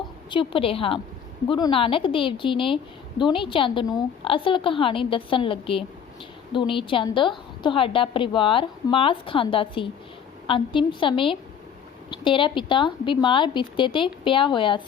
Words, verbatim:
ਚੁੱਪ ਰਿਹਾ। ਗੁਰੂ ਨਾਨਕ ਦੇਵ ਜੀ ਨੇ ਦੁਨੀ ਚੰਦ ਨੂੰ ਅਸਲ ਕਹਾਣੀ ਦੱਸਣ ਲੱਗੇ। ਦੁਨੀ ਚੰਦ ਤੁਹਾਡਾ ਪਰਿਵਾਰ ਮਾਸ ਖਾਂਦਾ ਸੀ। ਅੰਤਿਮ ਸਮੇਂ ਤੇਰਾ ਪਿਤਾ ਬਿਮਾਰ ਬਿਸਤੇ 'ਤੇ ਪਿਆ ਹੋਇਆ ਸੀ।